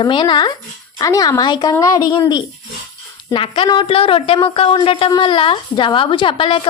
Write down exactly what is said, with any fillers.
నిజమేనా అని అమాయకంగా అడిగింది. నక్క నోట్లో రొట్టె ముక్క ఉండటం వల్ల జవాబు చెప్పలేక